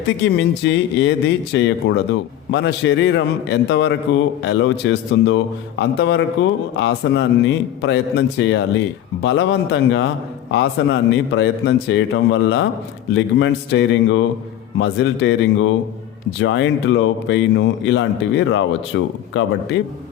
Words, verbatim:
శక్తికి మించి ఏది చేయకూడదు. మన శరీరం ఎంతవరకు అలౌ చేస్తుందో అంతవరకు ఆసనాన్ని ప్రయత్నం చేయాలి. బలవంతంగా ఆసనాన్ని ప్రయత్నం చేయటం వల్ల లిగ్మెంట్ స్టైరింగు, మజిల్ టేరింగు, జాయింట్లో పెయిన్ ఇలాంటివి రావచ్చు. కాబట్టి